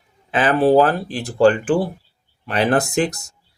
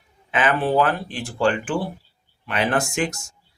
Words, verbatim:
m one is equal to minus six